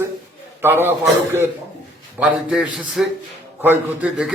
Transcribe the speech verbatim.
তারা ফারুকের বাড়িতে এসেছে, ক্ষয়ক্ষতি দেখে